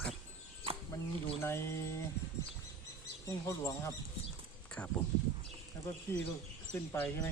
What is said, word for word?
ครับมันอยู่ในทุ่งข้าวหลวงครับครับผมแล้วก็พี่ก็ขึ้นไปใช่ไหม